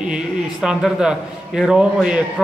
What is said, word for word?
i standarda, jer ovo je